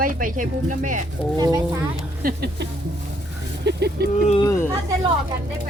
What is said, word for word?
ไปไปชัยภูมิแล้วแม่โอ้ถ้าจะหลอกกันได้ไป